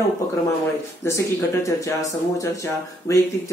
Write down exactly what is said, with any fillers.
उपक्रमामुळे जसे की गटचर्चा, समूह चर्चा, वैयक्तिक